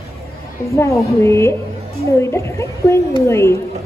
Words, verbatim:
Vào Huế, nơi đất khách quê người,